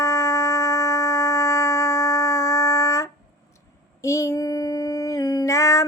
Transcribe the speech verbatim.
إنما